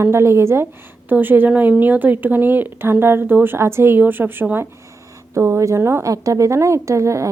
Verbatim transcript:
ঠান্ডা লেগে যায়, তো সেই জন্য এমনিও তো একটুখানি ঠান্ডার দোষ আছেই ওর সবসময়, তো ওই জন্য একটা বেদানা একটা